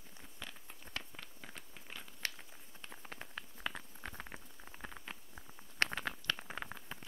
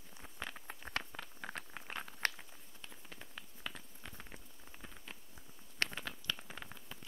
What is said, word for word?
(no speech)